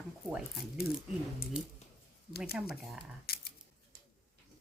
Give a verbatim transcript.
ข่วยให้ดื้ออีหลีไม่ธรรมดา